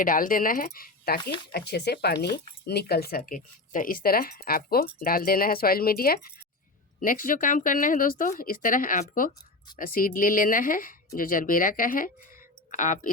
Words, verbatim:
डाल देना है ताकि अच्छे से पानी निकल सके। तो इस तरह आपको डाल देना है सॉइल मीडिया। नेक्स्ट जो काम करना है दोस्तों, इस तरह आपको सीड ले लेना है जो जरबेरा का है। आप